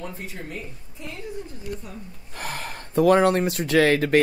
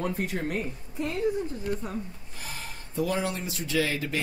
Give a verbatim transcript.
One featuring me. Can you just introduce him? The one and only Mister J, debate.